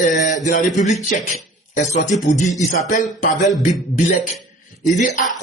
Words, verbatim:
euh, de la République tchèque exploité pour dire, il s'appelle Pavel Bilek. Il dit, ah,